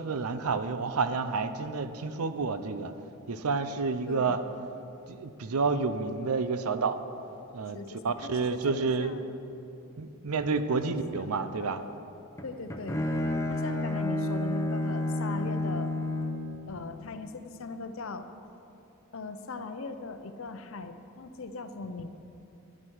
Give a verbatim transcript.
个蓝卡，我我好像还真的听说过这个，也算是一个比较有名的一个小岛，呃，主要是就是面对国际旅游嘛，对吧？对对对，就像刚才你说的那个沙拉越的，呃，它应该是像那个叫呃沙拉越的一个海，忘记叫什么名，